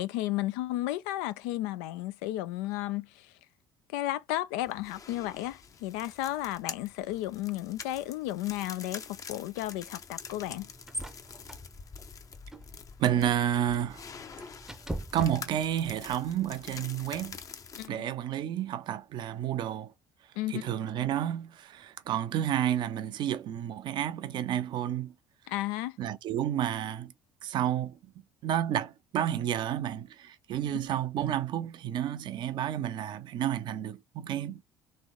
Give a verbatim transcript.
Thì mình không biết á là khi mà bạn sử dụng, ờm, cái laptop để bạn học như vậy á, thì đa số là bạn sử dụng những cái ứng dụng nào để phục vụ cho việc học tập của bạn? Mình, à, có một cái hệ thống ở trên web Ừm. để quản lý học tập là Moodle, Ừm thì hứm. thường là cái đó. Còn thứ hai là mình sử dụng một cái app ở trên iPhone À há. là, kiểu, mà sau nó đặt báo hẹn giờ á bạn, kiểu như, Ừm. sau bốn lăm phút thì nó sẽ báo cho mình là bạn đã hoàn thành được một cái